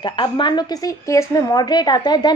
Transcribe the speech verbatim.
अब मान लो किसी केस में मॉडरेट आता है, देन